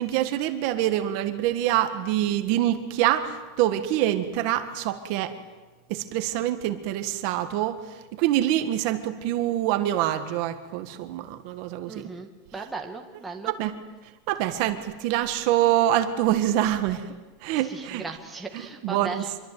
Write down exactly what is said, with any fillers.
Mi piacerebbe avere una libreria di, di nicchia dove chi entra so che è espressamente interessato e quindi lì mi sento più a mio agio, ecco, insomma, una cosa così. Mm-hmm. Beh, bello, bello. Vabbè, vabbè, senti, ti lascio al tuo esame. Sì, grazie. Va bene.